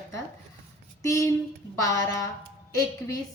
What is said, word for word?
तीन बारा एकवीस